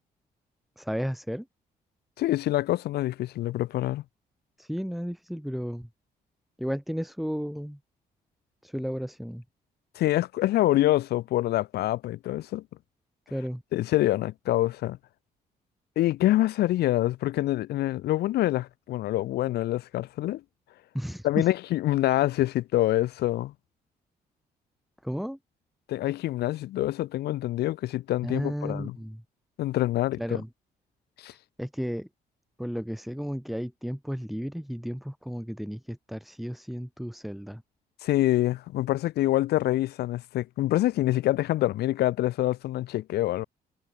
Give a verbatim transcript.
¿Sabes hacer? Sí, sí, la cosa no es difícil de preparar. Sí, no es difícil, pero igual tiene su, su elaboración. Sí, es, es laborioso por la papa y todo eso. Claro. Sí, sería una causa. ¿Y qué más harías? Porque en el- en el- lo bueno de las, bueno, lo bueno de las cárceles, también hay gimnasios y todo eso. ¿Cómo? Te- hay gimnasios y todo eso, tengo entendido que sí te dan tiempo para Ah, entrenar y todo. claro. Es que por lo que sé, como que hay tiempos libres y tiempos como que tenés que estar sí o sí en tu celda. Sí, me parece que igual te revisan, este, me parece que ni siquiera te dejan dormir y cada tres horas un chequeo o algo.